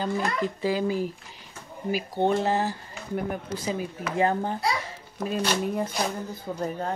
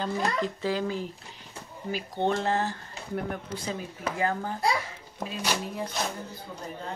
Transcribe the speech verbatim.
Ya me quité mi, mi cola, me, me puse mi pijama. Miren, mi niña está abriendo su regalo.